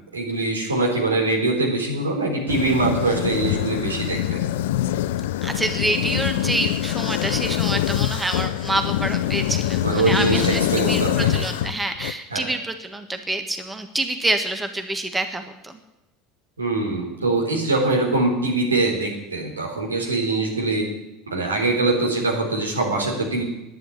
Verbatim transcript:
এগুলি শোনা কি মানে রেডিওতে বেশি হলো নাকি টিভির মাধ্যমে আসলে এই জিনিসগুলি বেশি দেখলেন? আচ্ছা, রেডিওর যেই সময়টা, সেই সময়টা মনে হয় আমার মা-বাবারা পেয়েছিলেন। মানে মানে আমি আসলে টিভির প্রচলন হ্যাঁ, টিভির প্রচলনটা পেয়েছি এবং টিভিতে আসলে সবচেয়ে বেশি দেখা হতো। হুম, তো এই যে যখন এরকম টিভিতে দেখতেন, তখন কি আসলে এই জিনিসগুলি মানে আগের কালে তো যেটা হতো যে সব বাসায় তো টিভি